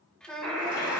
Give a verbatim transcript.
Hallelujah